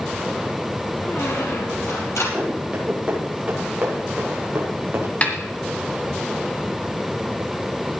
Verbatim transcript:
(no speech)